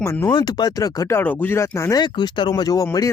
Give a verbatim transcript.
માં નોંધપાત્ર ઘટાડો ગુજરાતના અનેક વિસ્તારોમાં જોવા મળી